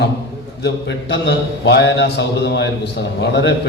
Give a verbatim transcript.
ഇത് പെട്ടെന്ന് വായനാ സൗഹൃദമായ ഒരു പുസ്തകമാണ്. വളരെ